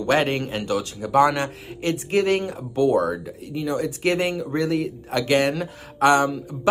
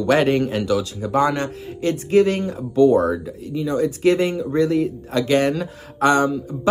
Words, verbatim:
wedding and Dolce and Gabbana. It's giving bored. You know, it's giving really, again, um, but